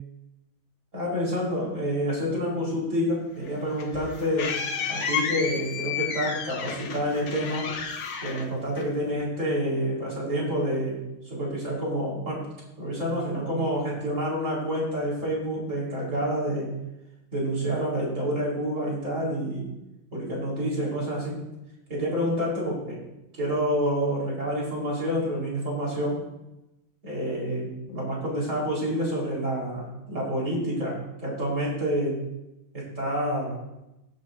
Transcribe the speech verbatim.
Estaba pensando eh, hacerte una consultica, quería preguntarte a ti que creo que estás capacitada en el tema, que me contaste que tienes este pasatiempo de supervisar como, bueno, supervisar no, sino como gestionar una cuenta de Facebook de encargada de denunciar a la dictadura de Cuba y tal, y publicar noticias y cosas así. Quería preguntarte porque quiero recabar información, reunir información eh, lo más condensada posible sobre la, la política que actualmente está